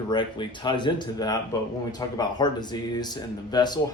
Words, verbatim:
directly ties into that, but when we talk about heart disease and the vessel